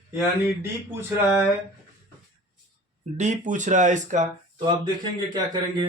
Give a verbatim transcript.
यानी डी पूछ रहा है डी पूछ रहा है इसका, तो आप देखेंगे क्या करेंगे,